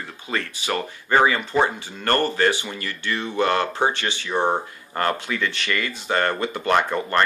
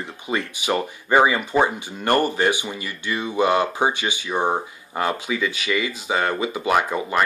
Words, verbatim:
the pleats. So very important to know this when you do uh, purchase your uh, pleated shades uh, with the black outline.